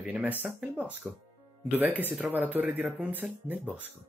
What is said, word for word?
Viene messa nel bosco. Dov'è che si trova la torre di Rapunzel? Nel bosco.